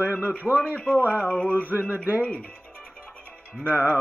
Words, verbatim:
in the twenty-four hours in the day. Now